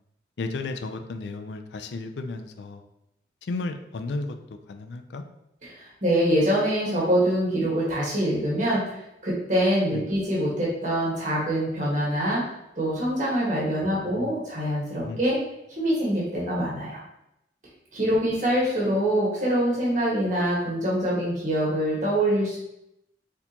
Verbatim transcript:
예전에 적었던 내용을 다시 읽으면서 힘을 얻는 것도 가능할까? 네, 예전에 적어둔 기록을 다시 읽으면 그땐 네. 느끼지 못했던 작은 변화나 또 성장을 발견하고 음. 음. 자연스럽게 힘이 생길 때가 많아요. 기록이 쌓일수록 새로운 생각이나 긍정적인 기억을 떠올릴 수